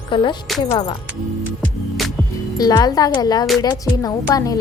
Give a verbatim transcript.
कलश ठेवावा. लाल धाग्याला विड्याची नऊ पाने